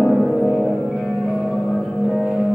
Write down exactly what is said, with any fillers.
(no speech)